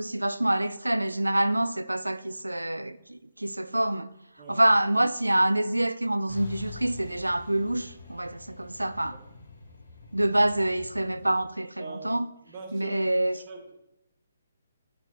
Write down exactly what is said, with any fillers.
aussi vachement à l'extrême, et généralement, c'est pas ça qui se, qui, qui se forme. Ouais. Enfin, moi, s'il y a un S D F qui rentre dans une bijouterie, c'est déjà un peu louche, on va dire ça comme ça. Enfin, de base, il serait même pas rentré très longtemps. Euh, bah, mais...